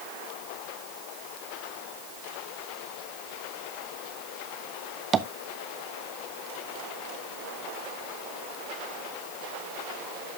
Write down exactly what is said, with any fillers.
(no speech)